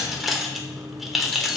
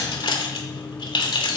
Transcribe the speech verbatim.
(no speech)